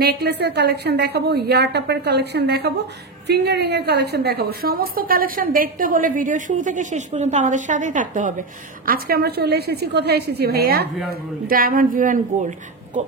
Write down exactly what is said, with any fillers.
নেকলেসের collection দেখাবো, ইয়ারটাপের collection দেখাবো, fingering এর কালেকশন দেখাবো। সমস্ত কালেকশন দেখতে হলে ভিডিও শুরু থেকে শেষ পর্যন্ত আমাদের সাথেই থাকতে হবে। আজকে আমরা চলে এসেছি, কোথায় এসেছি ভাইয়া? Diamond view and gold.